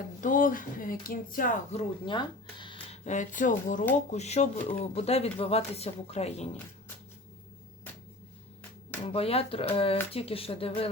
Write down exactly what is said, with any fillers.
До кінця грудня цього року, що буде відбуватися в Україні. Бо я тільки що дивилася